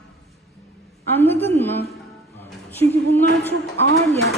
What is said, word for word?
Anladın mı? Çünkü bunlar çok ağır ya.